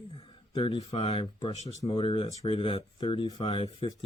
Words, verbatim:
thirty-five brushless motor that's rated at thirty-five fifty